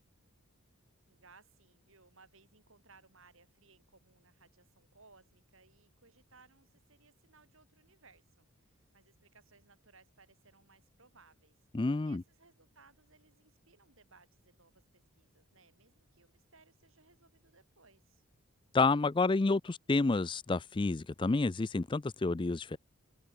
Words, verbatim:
Já sim, viu? Uma vez encontraram uma área fria em comum na radiação cósmica e cogitaram se seria sinal de outro universo, mas explicações naturais pareceram mais prováveis. E Hum, esses resultados, eles inspiram debates e novas pesquisas, né? Mesmo que o mistério seja resolvido depois. tá, mas agora em outros temas da física também existem tantas teorias diferentes.